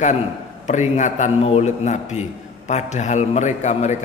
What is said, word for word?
peringatan Maulid Nabi, padahal mereka-mereka